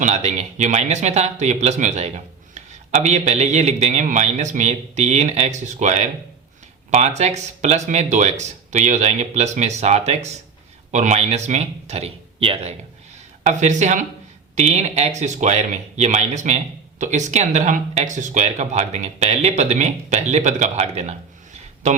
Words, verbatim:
बना देंगे। ये माइनस में था तो ये प्लस में हो जाएगा। अब ये पहले ये लिख देंगे माइनस में तीन एक्स स्क्वायर पाँच एक्स प्लस में दो एक्स, तो ये हो जाएंगे प्लस में सात एक्स और माइनस में थ्री, ये आ जाएगा। अब फिर से हम तीन एक्स स्क्वायर में, ये माइनस में है तो इसके अंदर हम एक्स स्क्वायर का भाग देंगे, पहले पद में पहले पद का भाग देना। तो